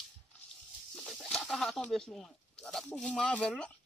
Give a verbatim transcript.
Tá ratão desse um. Cara, povo má, velho, não?